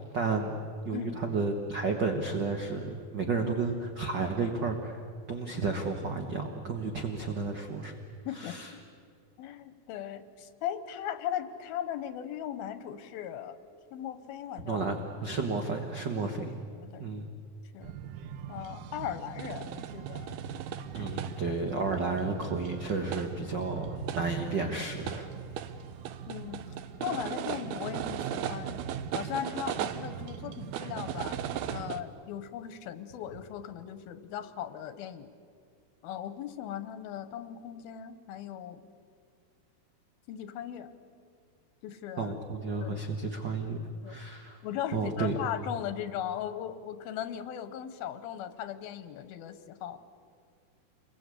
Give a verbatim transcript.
但由于它的台本实在是每个人都跟含着一块东西在说话一样，我根本就听不清他在说什么。对，哎，他他的他的那个御用男主是是墨菲吗？叫诺兰是墨菲，是墨菲。对对，嗯是呃爱尔兰人，我记得。嗯，对，爱尔兰人的口音确实是比较难以辨识。嗯，诺兰的电影我也很喜欢。呃，虽然他他的这个作品质量吧，呃，有时候是神作，有时候可能就是比较好的电影。呃，我很喜欢他的《盗梦空间》，还有《星际穿越》，就是《盗梦空间》和《星际穿越》。对，我知道是比哦，较对，大众的这种，我我我可能你会有更小众的他的电影的这个喜好。